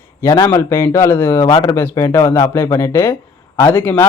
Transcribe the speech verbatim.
enamel பெயிண்ட்டோ அல்லது water base பெயிண்ட்டோ வந்து apply பண்ணிவிட்டு அதுக்கு மேலே